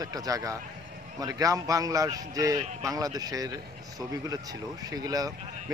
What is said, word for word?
একটা জায়গা মানে গ্রাম বাংলার যে বাংলাদেশের ছবিগুলো ছিল সেগুলা